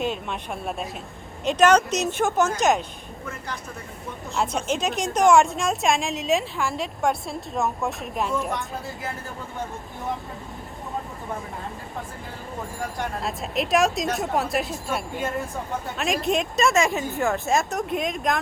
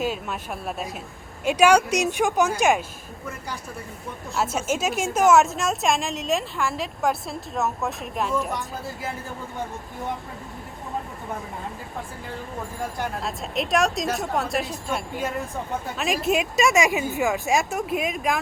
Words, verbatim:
মাশাআল্লাহ দেখেন এটাও তিনশো পঞ্চাশ। আচ্ছা এটা কিন্তু original China linen hundred percent রং কষের গ্যারান্টি আছে। আচ্ছা এটাও তিনশো পঞ্চাশ থাকবে। মানে ঘেরটা দেখেন ভিউয়ার্স, এত ঘেরের